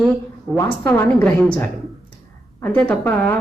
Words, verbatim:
వాస్తవాన్ని గ్రహించాలి. అంతే తప్ప